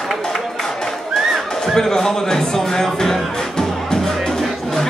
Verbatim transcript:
It's a bit of a holiday song now for you.